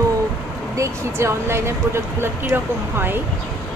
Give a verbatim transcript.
তো দেখি যে অনলাইনে প্রোডাক্টগুলো কীরকম হয়।